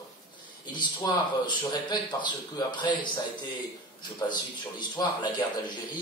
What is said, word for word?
Et l'histoire se répète parce que après, ça a été, je passe vite sur l'histoire, la guerre d'Algérie,